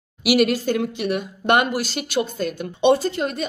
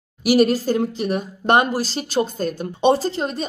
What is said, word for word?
Yine bir seramik günü. Ben bu işi çok sevdim. Ortaköy'de